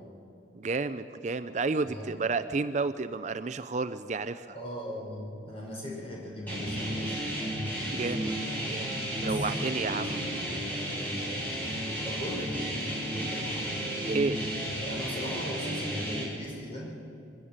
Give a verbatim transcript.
جامد، جامد. أيوه دي بتبقى رقتين بقى وتبقى مقرمشة خالص، دي عارفها. اه اه انا نسيت الحتة دي معلش ماشي. جامد. جوعتني يا عم. طب بقول لك ايه، ايه؟ انا بصراحة خلاص هسيبك من التيست ده